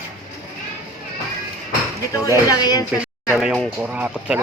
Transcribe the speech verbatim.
Dito so, guys, ilagay yan sa na yung kurakot sa